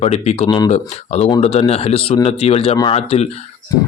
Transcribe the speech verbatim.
പഠിപ്പിക്കുന്നുണ്ട്. അതുകൊണ്ട് തന്നെ അഹ്ലുസുന്നത്തി വൽ ജമാഅത്തിൽ